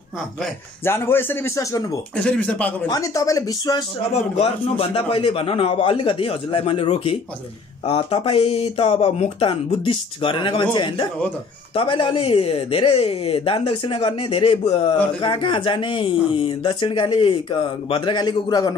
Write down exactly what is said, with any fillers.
जानुभयो यसरी विश्वास गर्नुभयो यसरी विश्वास पाएको भने अनि तपाईले विश्वास अब गर्नु भन्दा पहिले भन्न न अब अलिकति हजुरलाई मैले रोके तपाई त अब मुक्तान बुद्धिस्ट घरेनाको मान्छे हैन त हो त तपाईले अलि धेरै दान दक्षिणा गर्ने धेरै कहाँ कहाँ जाने दक्षिणकाली भद्रकालीको कुरा गर्नु